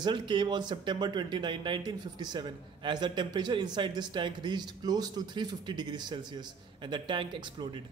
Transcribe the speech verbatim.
Result came on September twenty-ninth, nineteen fifty-seven, as the temperature inside this tank reached close to three hundred fifty degrees Celsius and the tank exploded.